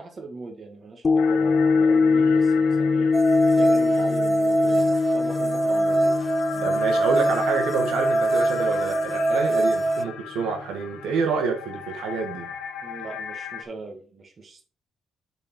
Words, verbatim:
حسب المود يعني ما لهاش طب ماشي اقول لك على حاجه كده مش عارف انت هتبقى شايفها ولا لا. الاغاني القديمه ام كلثوم وعبد الحليم انت ايه رايك في في الحاجات دي؟ لا مش مش مش مش